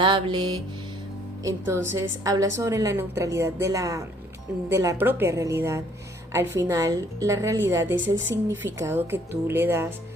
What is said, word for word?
agradable. Entonces habla sobre la neutralidad de la, de la propia realidad. Al final, la realidad es el significado que tú le das